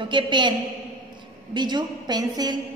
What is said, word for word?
કે પેન, બીજું પેન્સિલ,